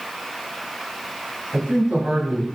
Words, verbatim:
I think the hardwood